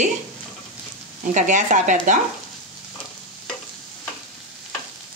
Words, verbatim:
ఇంకా గ్యాస్ ఆపేద్దాం.